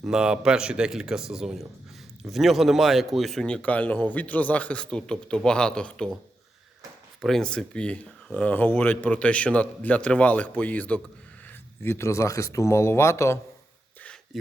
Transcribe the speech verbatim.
на перші декілька сезонів. В нього немає якогось унікального вітрозахисту, тобто багато хто, в принципі, говорять про те, що для тривалих поїздок вітрозахисту маловато.